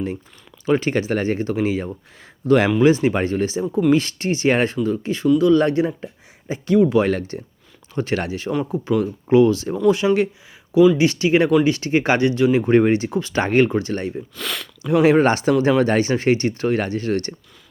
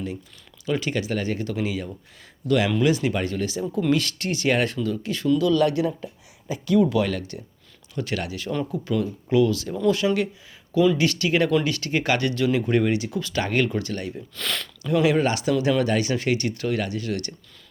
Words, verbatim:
নেই। বলে ঠিক আছে তাহলে আজকে তোকে নিয়ে যাবো। তো অ্যাম্বুলেন্স নিয়ে বাড়ি চলে এসেছে এবং খুব মিষ্টি চেহারা, সুন্দর, কি সুন্দর লাগছে না, একটা একটা কিউট বয় লাগছে, হচ্ছে রাজেশ। আমার খুব ক্লোজ এবং ওর সঙ্গে কোন ডিস্ট্রিক্টে না কোন ডিস্ট্রিক্টে কাজের জন্য ঘুরে বেরিয়েছি, খুব স্ট্রাগল করছে লাইফে। এবং এবার রাস্তার মধ্যে আমরা দাঁড়িয়েছিলাম, সেই চিত্র ওই রাজেশ রয়েছে।